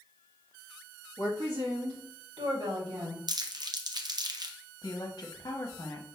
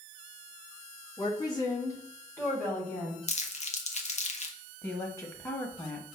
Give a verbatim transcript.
Work resumed. Doorbell again. The electric power plant